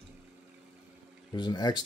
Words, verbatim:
There's an X